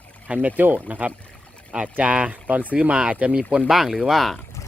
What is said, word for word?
ให้แม่โจ้นะครับอาจจะตอนซื้อมาอาจจะมีปนบ้างหรือว่า